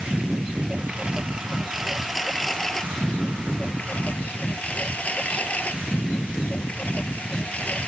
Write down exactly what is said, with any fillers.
(no speech)